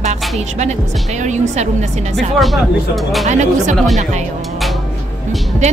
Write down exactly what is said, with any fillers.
Backstage ba nag-usap kayo or yung sa room na sinasabi? Before ba? Before ba? Ah, nag-usap muna kayo. Hmm. Then